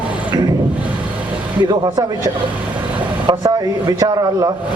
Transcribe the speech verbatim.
ಇದು ಹೊಸ ವಿಚಾರ ಹೊಸ ವಿಚಾರ ಅಲ್ಲ.